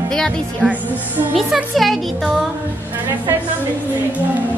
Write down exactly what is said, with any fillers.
Tingnan natin yung C R. Minsan C R dito. Left side ng